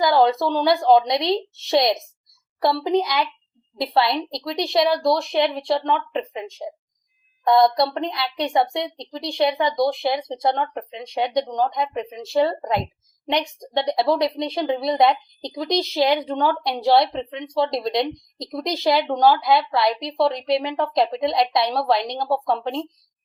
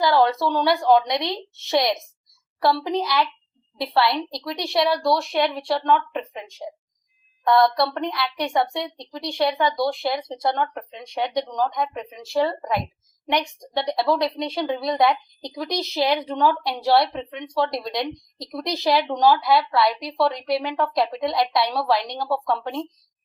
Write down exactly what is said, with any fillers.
are also known as ordinary shares. Company Act define equity share are those shares which are not preference share. Uh, Company Act के हिसाब से equity shares are those shares which are not preference share. They do not have preferential right. Next, the above definition reveal that equity shares do not enjoy preference for dividend. Equity shares do not have priority for repayment of capital at time of winding up of company.